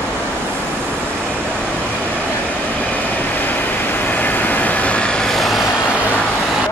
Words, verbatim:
(no speech)